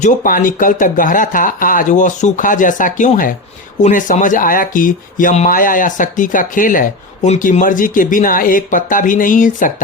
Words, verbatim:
जो पानी कल तक गहरा था आज वह सूखा जैसा क्यों है। उन्हें समझ आया कि यह माया या शक्ति का खेल है। उनकी मर्जी के बिना एक पत्ता भी नहीं हिल सकता।